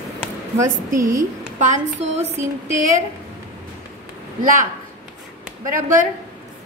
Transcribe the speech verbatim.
वस्ती पांचसो सित्तेर लाख बराबर।